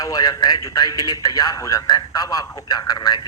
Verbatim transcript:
हुआ जाता है, जुताई के लिए तैयार हो जाता है, तब आपको क्या करना है कि